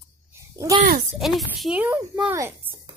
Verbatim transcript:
Guys, in a few months,